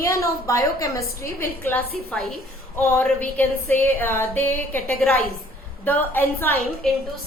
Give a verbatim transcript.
of biochemistry will classify, or we can say uh, they categorize the enzyme into